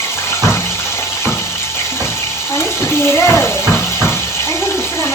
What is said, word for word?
आणि जिरं आणि